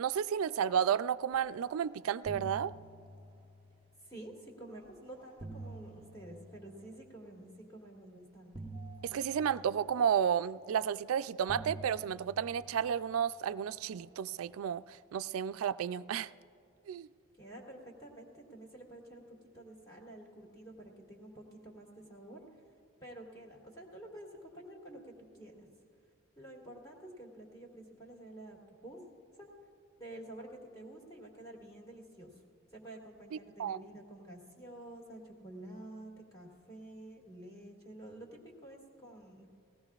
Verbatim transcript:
No sé si en El Salvador no coman, no comen picante, ¿verdad? Sí, sí comemos, no tanto como ustedes, pero sí, sí comemos, sí comemos bastante. Es que sí se me antojó como la salsita de jitomate, pero se me antojó también echarle algunos, algunos chilitos ahí como, no sé, un jalapeño. Queda perfectamente, también se le puede echar un poquito de sal al curtido para que tenga un poquito más de sabor, pero queda, o sea, tú lo puedes acompañar con lo que tú quieras. Lo importante es que el platillo principal sea la pupusa, del sabor que a ti te guste y va a quedar bien delicioso. Se puede acompañar de Rico. bebida con gaseosa, chocolate, café, leche. Lo, lo típico es con